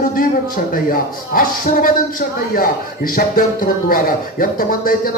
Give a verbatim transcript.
దీవించండి అయ్యా, ఆశీర్వదించండి అయ్యా. ఈ శబ్దాంతరం ద్వారా ఎంతమంది అయితే